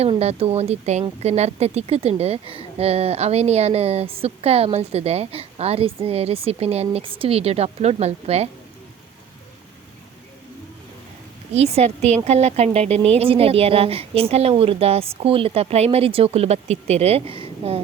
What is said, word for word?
ಉಂಡ ತೂವೊಂದಿತ್ತೆ ಎಂಕ್ ನರ್ತೆ ತಿಕ್ಕುತ್ತುಂಡು ಅವೇನು ಯಾನು ಸುಕ್ಕ ಮಲ್ತದೆ ಆ ರೆಸಿ ರೆಸಿಪಿನ ನಾನು ನೆಕ್ಸ್ಟ್ ವೀಡಿಯೋಡು ಅಪ್ಲೋಡ್ ಮಲ್ಪೆ. ಈ ಸರ್ತಿ ಎಂಕಲ್ನ ಕಂಡಡ್ ನೇಜಿನ ಅಡಿಯಾರ ಎಂಕಲ್ನ ಊರದ ಸ್ಕೂಲ್ ತ ಪ್ರೈಮರಿ ಜೋಕುಲು ಬತ್ತಿತ್ತೆರ್.